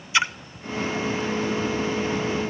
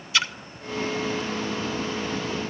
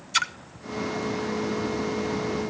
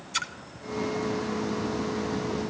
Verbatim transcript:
(no speech)